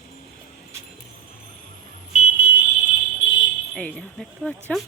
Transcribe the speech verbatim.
এই যে দেখতে পাচ্ছ